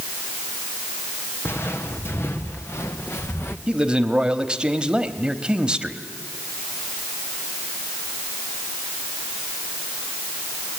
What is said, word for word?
He lives in Royal Exchange Lane, near King Street.